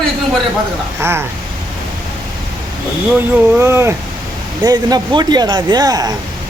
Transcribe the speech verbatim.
பார்த்துக்கலாம். ஆ ஐயோ ஐயோ டே இதுனா போட்டியாடா அது?